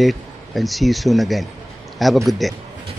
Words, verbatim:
and see you soon again. Have a good day.